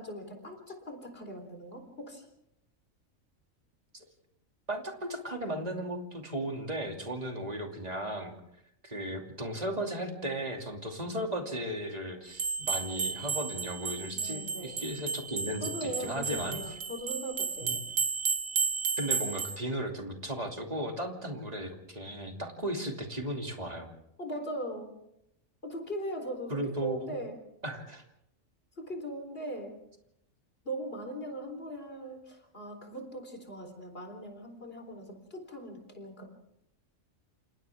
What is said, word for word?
좀 이렇게 반짝반짝하게 만드는 거 혹시? 반짝반짝하게 만드는 것도 좋은데, 저는 오히려 그냥, 그, 보통 설거지 할 때, 전 또 손설거지를 많이 하거든요. 뭐 요즘 네네. 식기세척기 있는 집도 있긴 저도요, 하지만. 저도요. 저도 손설거지예요. 근데 뭔가 그 비누를 이렇게 묻혀가지고 따뜻한 물에 이렇게 닦고 있을 때 기분이 좋아요. 어, 맞아요. 어, 좋긴 해요. 저도 좋긴 그리고, 좋은데, 좋긴 좋은데, 너무 많은 양을 한 번에 할, 아, 그것도 혹시 좋아하시나요? 많은 양을 한 번에 하고 나서 뿌듯함을 느끼는 거.